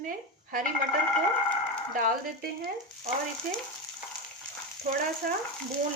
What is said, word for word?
इसमें हरी मटर को डाल देते हैं और इसे थोड़ा सा भून